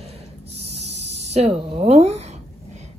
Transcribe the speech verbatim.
So